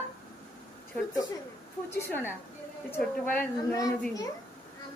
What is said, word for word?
ছোট্ট পুচি সোনা ছোট্টবেলায় নদী